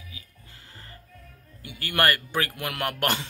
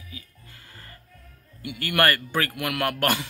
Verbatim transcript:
You might break one of my bones.